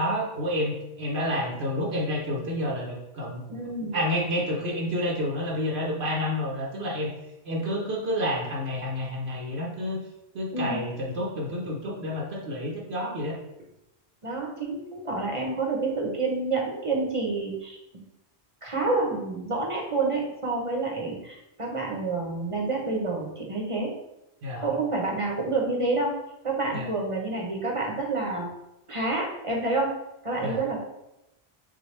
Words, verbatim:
Đó của em, em đã làm từ lúc em ra trường tới giờ là được cộng Ừm. à, ngay ngay từ khi em chưa ra trường nữa là bây giờ đã được ba năm rồi đó, tức là em em cứ cứ cứ làm hàng ngày, hàng ngày, hàng ngày vậy đó, cứ cứ Ừm. cày từng chút, từng chút, từng chút để mà tích lũy, tích góp vậy đó. Đó, chính chứng tỏ là em có được cái sự kiên nhẫn, kiên trì khá là rõ nét luôn ấy, so với lại các bạn, ờ, Gen Z bây giờ, chị thấy thế. Cũng Dạ. không phải bạn nào cũng được như thế đâu. Các bạn Dạ. thường là như này, thì các bạn rất là khá, em thấy không? Các bạn ấy rất Dạ. là